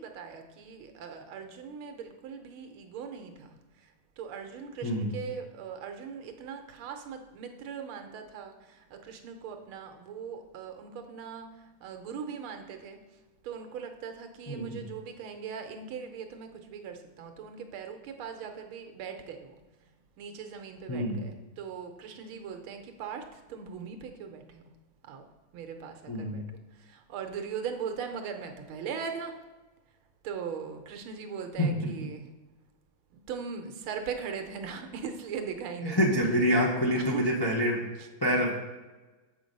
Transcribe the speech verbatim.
बताया कि अर्जुन में बिल्कुल भी ईगो नहीं था। तो अर्जुन कृष्ण के अर्जुन इतना खास मित्र मानता था कृष्ण को अपना, वो उनको अपना गुरु भी मानते थे। तो उनको लगता था कि ये मुझे जो भी कहेंगे इनके लिए तो मैं कुछ भी कर सकता हूँ। तो उनके पैरों के पास जाकर भी बैठ गए, वो नीचे ज़मीन पे बैठ गए। तो कृष्ण जी बोलते हैं कि पार्थ तुम भूमि पे क्यों बैठे हो, आओ मेरे पास आकर बैठो। और दुर्योधन बोलता है मगर मैं तो पहले आया था। तो कृष्ण जी बोलते हैं कि तुम सर पे खड़े थे ना, इसलिए दिखाई नहीं। जब मेरी आँख खुली तो मुझे पहले पैर